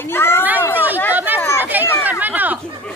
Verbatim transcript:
Nancy, tomaste cake con tu hermano.